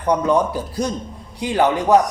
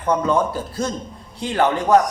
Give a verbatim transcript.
ความร้อนเกิดขึ้นที่เราเรียกว่า